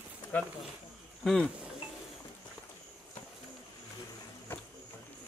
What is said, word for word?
हम्म